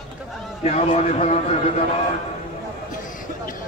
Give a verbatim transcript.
क्या बोले फलां से जिंदाबाद।